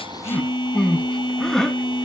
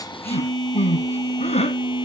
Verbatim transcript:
(no speech)